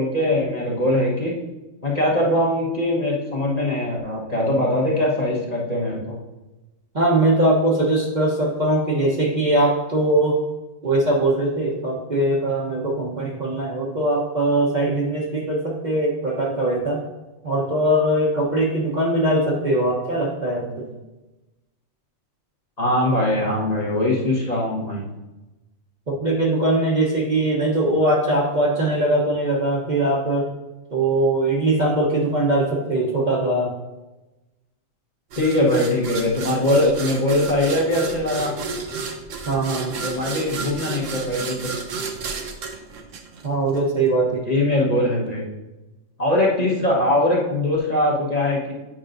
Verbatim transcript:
के मेरा गोल है कि मैं क्या कर रहा हूँ कि मेरे को समझ में नहीं आ रहा। आप क्या तो बता दे, क्या सजेस्ट करते हैं मेरे को। हाँ, मैं तो आपको सजेस्ट कर सकता हूँ कि जैसे कि आप तो वैसा बोल रहे थे सॉफ्टवेयर का मेरे को कंपनी खोलना है, वो तो आप साइड बिजनेस भी कर सकते हैं एक प्रकार का वैसा। और तो और एक कपड़े की दुकान भी डाल सकते हो आप, क्या लगता है आपको? हाँ भाई, हाँ भाई, वही सोच रहा हूँ मैं। कपड़े के दुकान में जैसे कि नहीं तो वो अच्छा आपको अच्छा नहीं लगा तो नहीं लगा, फिर आप तो इडली सांभर की दुकान डाल सकते हैं छोटा सा। ठीक है भाई, ठीक है भाई, तुम्हारा बोल तुम्हें बोल का आइडिया भी अच्छा लगा। हाँ हाँ। तो मैं भी घूमना नहीं था पहले तो। हाँ, वो तो सही बात है। यही मेरा गोल है भाई। और एक तीसरा और एक दूसरा तो क्या है कि